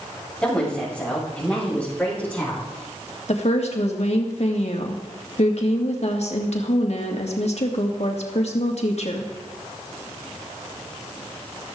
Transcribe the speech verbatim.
Someone said so, and that he was afraid to tell. The first was Wang Fengyu, who came with us into Honan as Mister Goforth's personal teacher.